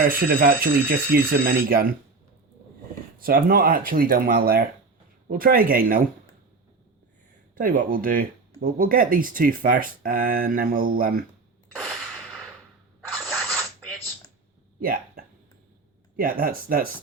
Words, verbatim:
I should have actually just used a minigun. So I've not actually done well there. We'll try again though. Tell you what we'll do. We'll, we'll get these two first, and then we'll, um... Bitch. Yeah. Yeah, that's, that's